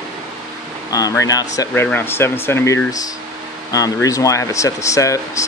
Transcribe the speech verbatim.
Um, right now it's set right around seven centimeters. Um, the reason why I have it set to set